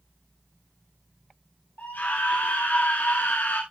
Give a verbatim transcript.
(no speech)